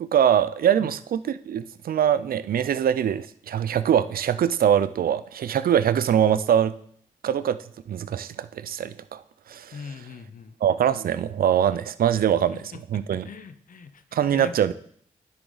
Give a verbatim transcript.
とか、いやでもそこって、そんなね、面接だけでひゃく、ひゃくは、ひゃく伝わるとは、ひゃくがひゃくそのまま伝わるかどうかって言うと難しかったりしたりとか。うんうんうん。あ、わからんっすね、もう。あ、わかんないです。マジでわかんないです。もう本当に。勘になっちゃう。